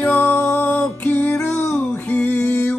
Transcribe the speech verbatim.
起きる日